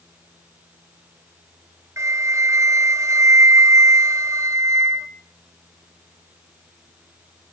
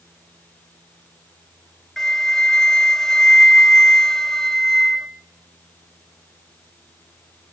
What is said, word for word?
(no speech)